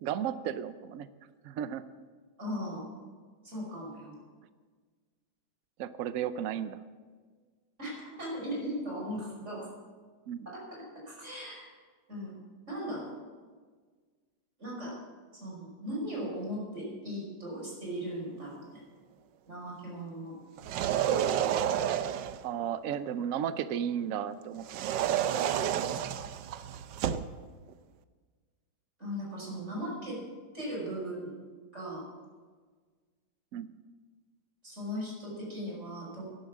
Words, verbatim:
頑張ってるのかもね。ああ、そうかもよ。じゃあこれで良くないんだ。いや、いいと思うけど。うん。うん。なんだろう。なんか、その、何を思っていいとしているんだろうね。怠け者の。ああ、え、でも怠けていいんだって思ってた。あ、だからその怠けてる部分が、うん、その人的にはど